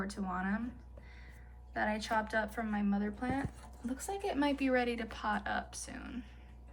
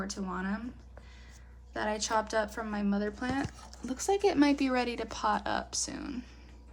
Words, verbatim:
Hortulana that I chopped up from my mother plant. Looks like it might be ready to pot up soon.